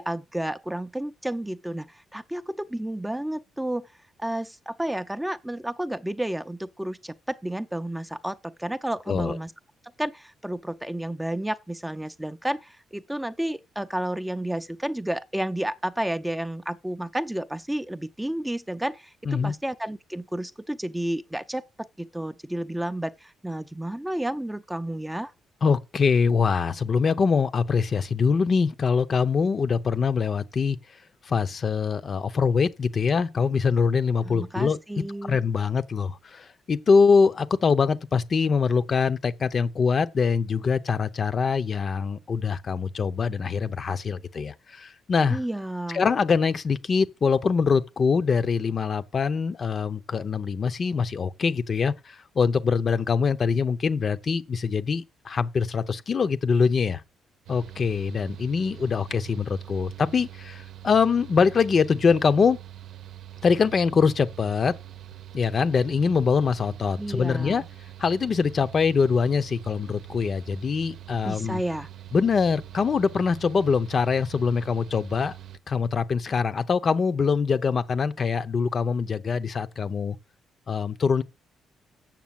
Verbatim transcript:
agak kurang kenceng gitu. Nah, tapi aku tuh bingung banget tuh, eee, s apa ya, karena menurut aku agak beda ya untuk kurus cepet dengan bangun massa otot. Karena kalau Betul. ngebangun massa otot kan perlu protein yang banyak misalnya, sedangkan itu nanti, eee, kalori yang dihasilkan juga yang dia apa ya, dia yang aku makan juga pasti lebih tinggi, sedangkan itu Mhm. pasti akan bikin kurusku tuh jadi nggak cepet gitu, jadi lebih lambat. Nah, gimana ya menurut kamu ya? Oke, wah sebelumnya aku mau apresiasi dulu nih kalau kamu udah pernah melewati fase, eee, overweight gitu ya, kamu bisa nurunin lima Ah, puluh kilo itu makasih. keren banget loh. Itu aku tahu banget tuh pasti memerlukan tekad yang kuat dan juga cara-cara yang udah kamu coba dan akhirnya berhasil gitu ya. Nah, Iya. sekarang agak naik sedikit walaupun menurutku dari lima delapan, mmm, ke enam lima sih masih oke gitu ya, untuk berat badan kamu yang tadinya mungkin berarti bisa jadi hampir seratus kilo gitu dulunya ya. Oke, dan ini udah oke sih menurutku. Tapi, mmm, balik lagi ya tujuan kamu tadi kan pengen kurus cepet, ya kan, dan ingin membangun massa otot. Iya. Sebenarnya hal itu bisa dicapai dua-duanya sih kalau menurutku ya. Jadi, Bisa mmm, ya? bener, kamu udah pernah coba belum cara yang sebelumnya kamu coba, kamu terapin sekarang? Atau kamu belum jaga makanan kayak dulu kamu menjaga di saat kamu, mmm, turun